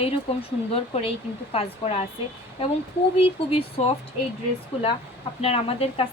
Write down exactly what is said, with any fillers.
এইরকম সুন্দর করেই কিন্তু কাজ করা আছে এবং খুবই খুবই সফট এই ড্রেসগুলা। আপনারা আমাদের কাছ